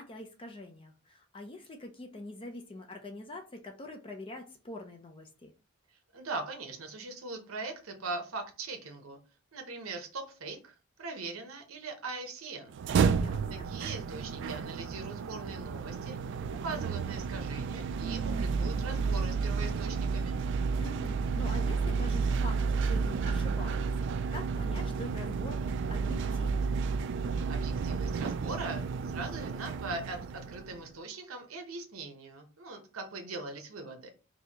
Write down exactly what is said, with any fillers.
о искажениях. А есть ли какие-то независимые организации, которые проверяют спорные новости? Да, конечно, существуют проекты по факт-чекингу, например, StopFake, Проверено или I F C N. Такие источники анализируют спорные новости, указывают на искажения и публикуют разборы с первоисточниками. Ну а если даже факт чекинг ошибается, как понять, что разбор объективен? Объективность разбора сразу видна по от- открытым источникам и объяснению, ну, как вы делались выводы.